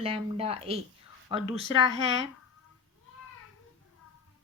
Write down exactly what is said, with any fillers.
lambda ए, और दूसरा है